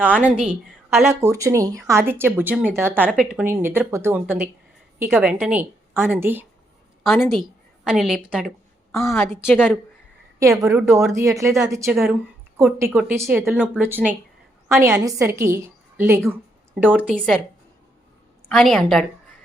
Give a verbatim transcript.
ఆనంది అలా కూర్చుని ఆదిత్య భుజం మీద తల పెట్టుకుని నిద్రపోతూ ఉంటుంది. ఇక వెంటనే ఆనంది ఆనంది అని లేపుతాడు. ఆ ఆదిత్య గారు, ఎవరు డోర్ తీయట్లేదు ఆదిత్య గారు, కొట్టి కొట్టి చేతులు నొప్పులు వచ్చినాయి అని అనేసరికి లెగు డోర్ తీశారు అని అంటాడు.